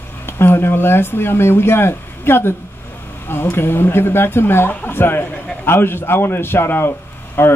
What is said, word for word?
Uh, now, lastly, I mean, we got got the. Oh, okay. I'm gonna give it back to Matt. Sorry, I was just I wanted to shout out